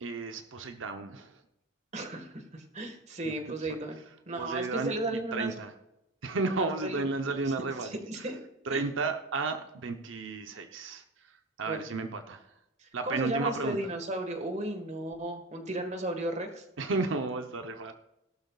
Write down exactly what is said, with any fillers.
es Poseidón. Sí, Poseidón. No, es que usted le Poseidón y salen unas treinta. No, vamos a horribles. lanzarle una re fácil. Sí, sí. treinta a veintiséis. A ver si Bueno, me empata. La ¿cómo se llama penúltima este pregunta. dinosaurio? Uy, no, un tiranosaurio Rex. No, está re fácil.